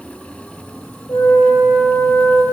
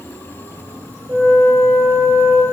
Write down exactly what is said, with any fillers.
(no speech)